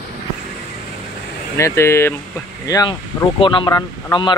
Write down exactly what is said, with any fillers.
Ini tim yang ruko nomor nomor